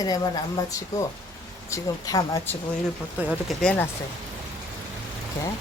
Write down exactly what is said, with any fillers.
내만 안 마치고 지금 다 마치고 일부 또 이렇게 내놨어요. 이렇게